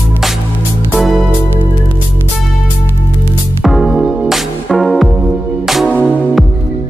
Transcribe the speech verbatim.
(no speech)